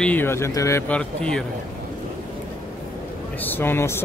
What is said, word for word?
La gente deve partire e sono